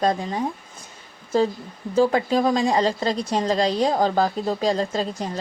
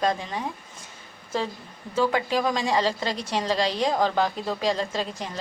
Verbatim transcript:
चिपका देना है। तो दो पट्टियों पर मैंने अलग तरह की चेन लगाई है और बाकी दो पे अलग तरह की चेन